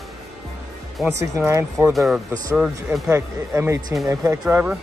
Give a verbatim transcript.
one sixty-nine for their the Surge Impact M eighteen impact driver.